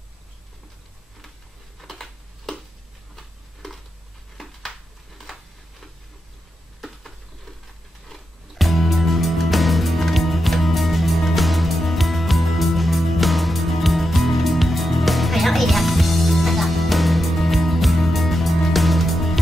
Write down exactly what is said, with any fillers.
(no speech)